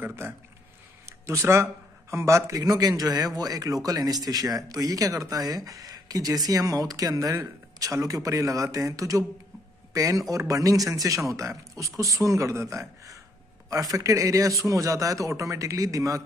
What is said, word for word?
करता है। दूसरा हम बात लिग्नोकेन जो है वो एक लोकल एनेस्थेशिया है। तो ये क्या करता है कि जैसे ही हम माउथ के अंदर छालों के ऊपर ये लगाते हैं तो जो पेन और बर्निंग सेंसेशन होता है उसको सून कर देता है। अफेक्टेड एरिया सून हो जाता है तो ऑटोमेटिकली दिमाग